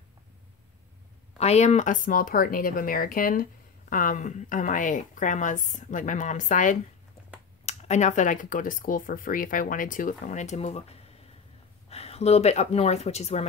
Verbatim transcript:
I am a small part Native American um, on my grandma's, like my mom's side. Enough that I could go to school for free if I wanted to, if I wanted to move a little bit up north, which is where my